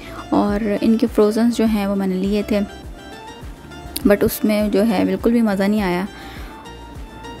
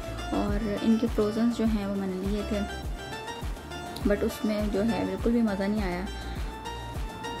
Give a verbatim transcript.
और इनके फ्रोज़न्स जो हैं वो मैंने लिए थे, बट उसमें जो है बिल्कुल भी मज़ा नहीं आया।